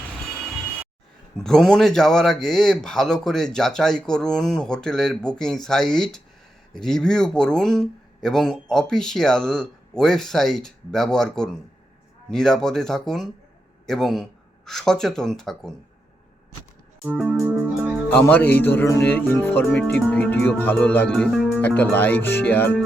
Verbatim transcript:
ভ্রমণে যাওয়ার আগে ভালো করে যাচাই করুন হোটেলের বুকিং সাইট, রিভিউ পড়ুন এবং অফিসিয়াল ওয়েবসাইট ব্যবহার করুন। নিরাপদে থাকুন এবং সচেতন থাকুন। আমার এই ধরনের ইনফরমেটিভ ভিডিও ভালো লাগলে একটা লাইক, শেয়ার